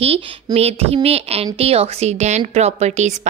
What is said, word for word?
ही मेथी में antioxidant properties